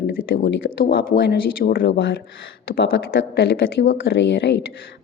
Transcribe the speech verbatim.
देते, वो नहीं कर, तो आप वो एनर्जी छोड़ रहे हो बाहर। तो पापा की तक टेलीपैथी वर्क कर रही है, राइट।